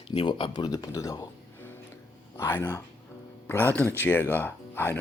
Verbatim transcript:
నీవు అభివృద్ధి పొందుదావు. ఆయన ప్రార్థన చేయగా ఆయన